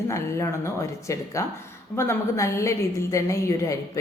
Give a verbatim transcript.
നല്ലോണം ഒന്ന് ഉരച്ചെടുക്കാം. അപ്പോൾ നമുക്ക് നല്ല രീതിയിൽ തന്നെ ഈ ഒരു അരിപ്പ